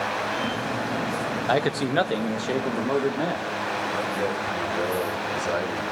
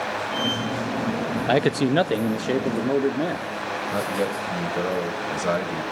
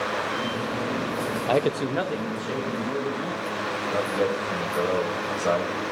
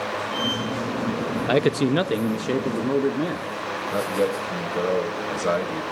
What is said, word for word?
I could see nothing in the shape of the motored map.